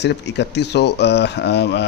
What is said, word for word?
सिर्फ इकतीस सौ